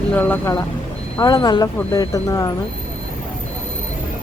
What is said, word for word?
ുള്ള കട അവിടെ നല്ല ഫുഡ് കിട്ടുന്നതാണ്.